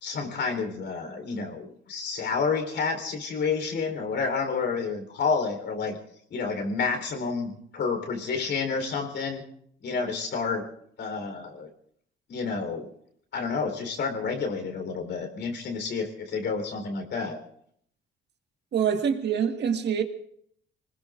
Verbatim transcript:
some kind of, uh, you know, salary cap situation or whatever, I don't know whatever they would call it, or like, you know, like a maximum per position or something, you know, to start, uh, you know, I don't know, it's just starting to regulate it a little bit. It'd be interesting to see if, if they go with something like that. Well, I think the N C A A